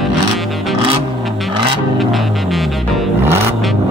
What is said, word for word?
(no speech)